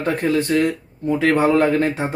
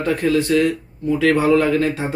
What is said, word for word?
খেলেছে, মোটেই ভালো লাগে নাই।